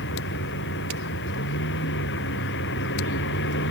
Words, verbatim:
(no speech)